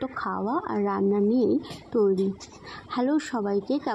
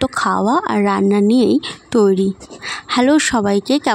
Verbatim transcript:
তো খাওয়া আর রান্না নিয়েই তৈরি। হ্যালো সবাইকে।